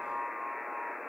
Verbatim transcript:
(no speech)